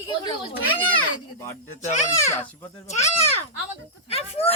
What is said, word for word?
বার্থডেতে আবার আশীর্বাদের ব্যাপার।